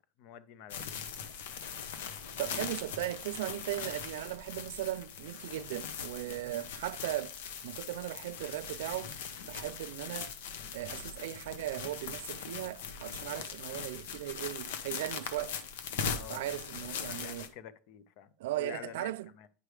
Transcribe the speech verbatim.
مواد معدنيه. طب حلو، صدقني بتسمع مين تاني من القديم؟ يعني انا بحب مثلا ميكي جدا، وحتى من كتر ما انا بحب الراب بتاعه بحب ان انا آه، اشوف اي حاجه هو بيمثل فيها، عشان عارف ان هو هي- اكيد هيقول هيغني في وقت، اه فعارف ان هو يعني. بيعمل كده كتير فعلا، اه يعني انت والاعلانات عارف كمان.